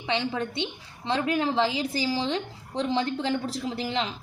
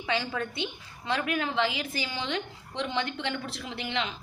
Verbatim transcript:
பயன்படுத்தி மறுபடியும் நம்ம வகையீடு செய்யும் போது ஒரு மதிப்பு கண்டுபிடிச்சிருக்கோம் பார்த்தீங்களா,